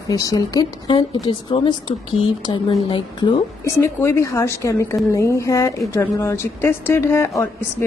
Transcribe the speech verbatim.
Facial kit and it is promise to keep diamond like glow. इसमें कोई भी harsh chemical नहीं है, ये डर्मेटोलॉजी टेस्टेड है और इसमें